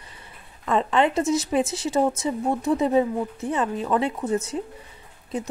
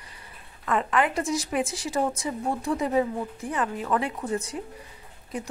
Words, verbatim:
আর আরেকটা জিনিস পেয়েছি, সেটা হচ্ছে বুদ্ধদেবের মূর্তি। আমি অনেক খুঁজেছি